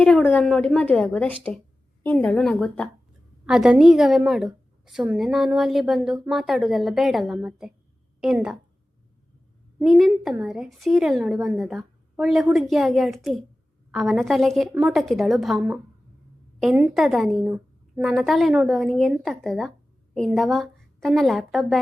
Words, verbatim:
ಬೇರೆ ಹುಡುಗನ ನೋಡಿ ಮದುವೆ ಆಗೋದಷ್ಟೇ ಎಂದಳು ನಗುತ್ತಾ. ಅದನ್ನೀಗವೇ ಮಾಡು, ಸುಮ್ಮನೆ ನಾನು ಅಲ್ಲಿ ಬಂದು ಮಾತಾಡೋದೆಲ್ಲ ಬೇಡಲ್ಲ ಮತ್ತೆ ಎಂದ. ನೀನೆಂತ ಮಾರೆ ಸೀರಿಯಲ್ ನೋಡಿ ಬಂದದ, ಒಳ್ಳೆ ಹುಡುಗಿಯಾಗಿ ಆಡ್ತಿ. ಅವನ ತಲೆಗೆ ಮೊಟಕಿದಳು ಭಾಮ. ಎಂತದ ನೀನು, ನನ್ನ ತಲೆ ನೋಡುವಾಗ ನಿಂಗೆ ಎಂತಾಗ್ತದ ಎಂದವ ತನ್ನ ಲ್ಯಾಪ್ಟಾಪ್